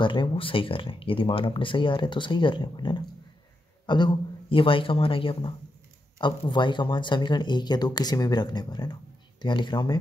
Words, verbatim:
कर रहे हैं वो सही कर रहे हैं, यदि मान अपने सही आ रहे हैं तो सही कर रहे हैं अपन, है ना। अब देखो ये y का मान आ गया अपना, अब y का मान समीकरण एक या दो किसी में भी रखने पर, है ना। तो यहाँ लिख रहा हूँ मैं